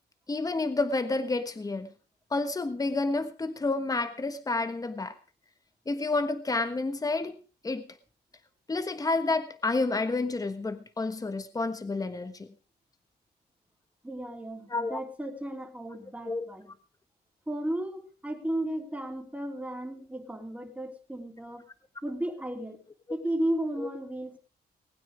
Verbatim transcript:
even if the weather gets weird. Also big enough to throw mattress pad in the back. If you want to camp inside, it plus it has that I am adventurous but also responsible energy. Yeah, yeah, that's such an outback vibe. For me, I think a camper van, a converted sprinter, would be ideal. A teeny home on wheels,